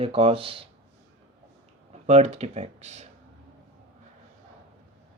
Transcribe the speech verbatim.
They cause birth defects.